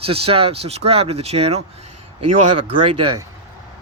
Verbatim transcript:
subscribe to the channel, and you all have a great day.